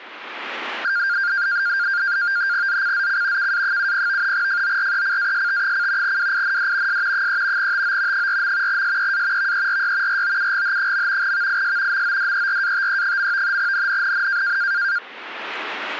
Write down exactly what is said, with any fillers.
(no speech)